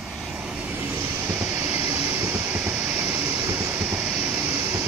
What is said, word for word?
(no speech)